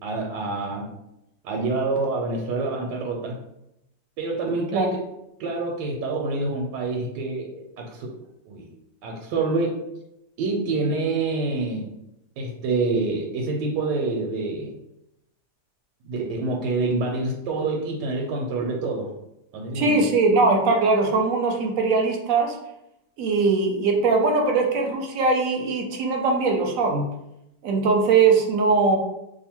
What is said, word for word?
ha, ha- ha llevado a Venezuela a la bancarrota, pero también hay que, Claro, claro que Estados Unidos es un país que abso- uy, absorbe y tiene este, ese tipo de, de, de- de como que de invadir todo y, y tener el control de todo. No sé si me sí, entiendes. sí, no, está claro, son unos imperialistas y, y- pero bueno, pero es que Rusia y, y China también lo son. Entonces, no.